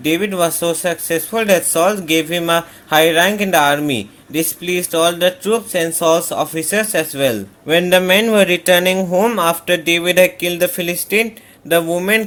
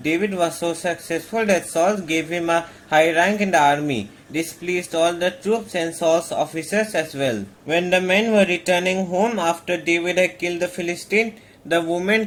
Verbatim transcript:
David was so successful that Saul gave him a high rank in the army. This pleased all the troops and Saul's officers as well. When the men were returning home after David had killed the Philistine, the women